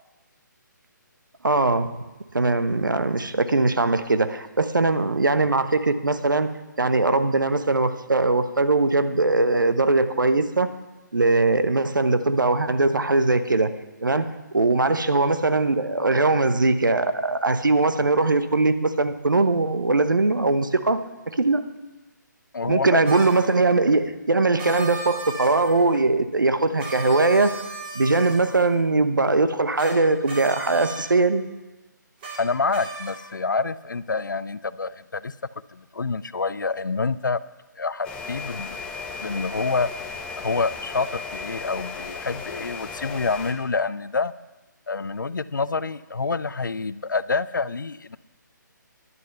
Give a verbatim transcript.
آه، تمام، يعني مش أكيد مش هاعمل كده، بس أنا م يعني مع فكرة مثلًا يعني ربنا مثلًا وف وفّقه وجاب آآ درجة كويسة ل مثلًا لطِب أو هندسة حاجة زي كده تمام، ومعلش هو مثلًا غاوي مزيكا هاسيبه مثلًا يروح كلية مثلًا فنون والّا منه أو موسيقى؟ أكيد لأ. هو ممكن أقول له مثلًا يعم ي يعمل الكلام ده في وقت فراغه ي ياخدها كهواية بجانب مثلًا يبقى يدخل حاجة تبقى حاجة أساسية ليه. أنا معاك، بس عارف أنت يعني أنت ب أنت لسه كنت بتقول من شوية إنه أنت حسّيت ب بإن هو هو شاطر في إيه أو بيحب إيه وتسيبه يعمله، لإن ده آآ من وجهة نظري هو اللي هيبقى دافع ليه إن